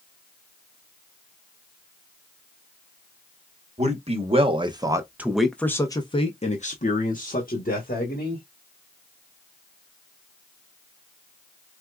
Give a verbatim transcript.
Would it be well, I thought, to wait for such a fate and experience such a death agony?